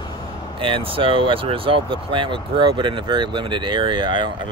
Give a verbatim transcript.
And so as a result, the plant would grow, but in a very limited area. I don't,